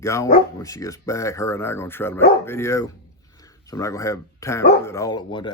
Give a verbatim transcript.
gone. When she gets back, her and I are going to try to make a video. So I'm not going to have time to do it all at one time.